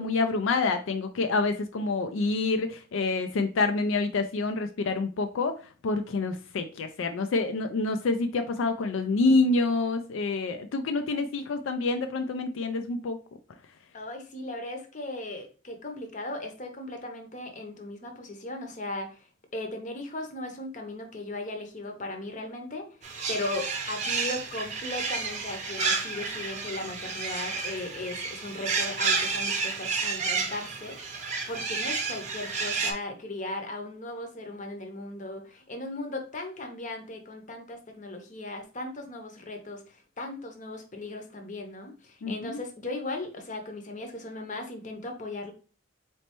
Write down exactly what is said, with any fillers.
muy abrumada, tengo que a veces como ir, eh, sentarme en mi habitación, respirar un poco, porque no sé qué hacer, no sé, no, no sé si te ha pasado con los niños, eh, tú que no tienes hijos también de pronto me entiendes un poco. Ay, sí, la verdad es que qué complicado. Estoy completamente en tu misma posición. O sea, eh, tener hijos no es un camino que yo haya elegido para mí realmente, pero admiro completamente a quienes sí deciden que la maternidad eh, es, es un reto al que están dispuestas a enfrentarse, porque no es cualquier cosa criar a un nuevo ser humano en el mundo, en un mundo tan cambiante, con tantas tecnologías, tantos nuevos retos, tantos nuevos peligros también, ¿no? Ujú. Entonces, yo igual, o sea, con mis amigas que son mamás, intento apoyar